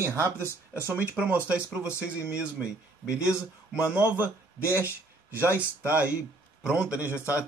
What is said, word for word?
rápidas, é somente para mostrar isso para vocês aí mesmo aí, beleza? Uma nova Dash já está aí pronta, né? Já está